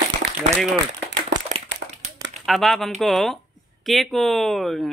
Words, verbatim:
Very good. अब आप हमको के को